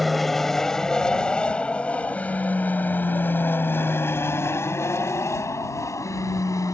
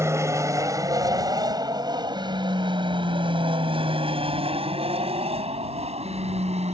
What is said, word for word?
(no speech)